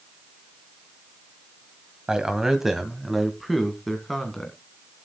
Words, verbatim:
I honor them and I approve their conduct.